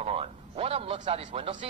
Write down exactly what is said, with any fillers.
Come on. One of them looks out his window, sees